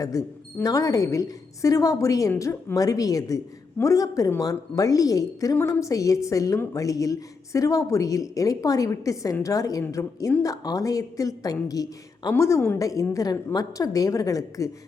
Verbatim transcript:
அது நாளடைவில் சிறுவாபுரி என்று மருவியது. முருகப்பெருமான் வள்ளியை திருமணம் செய்ய செல்லும் வழியில் சிறுவாபுரியில் இளைப்பாறிவிட்டு சென்றார் என்றும் இந்த ஆலயத்தில் தங்கி அமுது உண்ட இந்திரன் மற்ற தேவர்களுக்கு